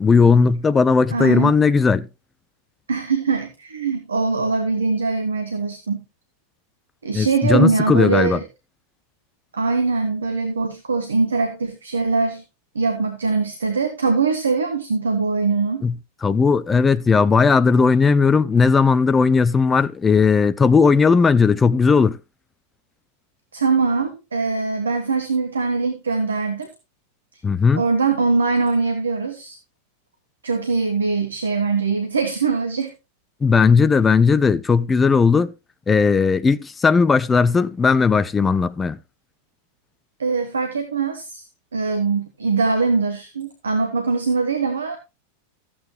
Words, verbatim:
Bu yoğunlukta bana vakit ayırman Aynen. ne güzel. Ol, olabildiğince ayırmaya çalıştım. E, E, Şey canın diyorum ya sıkılıyor galiba. böyle aynen böyle boş boş interaktif bir şeyler yapmak canım istedi. Tabuyu seviyor musun, tabu oyununu? Tabu evet ya bayağıdır da oynayamıyorum. Ne zamandır oynayasım var. E, tabu oynayalım bence de çok güzel olur. Tamam. Ee, ben sana şimdi bir tane link gönderdim. Hı hı. Oradan online oynayabiliyoruz. Çok iyi bir şey bence, iyi bir teknoloji. Bence de bence de çok güzel oldu. E, ilk sen mi başlarsın ben mi başlayayım anlatmaya? Ee, fark etmez. Ee, iddialıyımdır. Anlatma konusunda değil ama